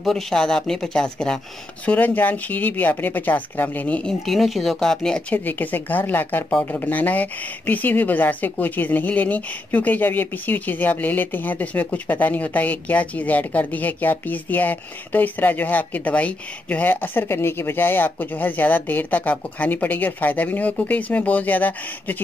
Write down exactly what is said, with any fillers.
बुरशाद आपने पचास ग्राम, सूरनजान शीरी भी आपने पचास ग्राम लेनी है। इन तीनों चीज़ों का आपने अच्छे तरीके से घर लाकर पाउडर बनाना है। पिसी हुई बाजार से कोई चीज़ नहीं लेनी, क्योंकि जब ये पिसी हुई चीज़ें आप ले लेते हैं तो इसमें कुछ पता नहीं होता है क्या चीज़ ऐड कर दी है, क्या पीस दिया है। तो इस तरह जो है आपकी दवाई जो है असर करने की बजाय आपको जो है ज़्यादा देर तक आपको खानी पड़ेगी और फ़ायदा भी नहीं होगा, क्योंकि इसमें बहुत ज़्यादा जो